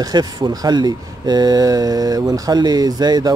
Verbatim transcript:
نخف ونخلي ونخلي ازاي ده